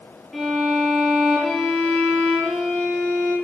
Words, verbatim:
(no speech)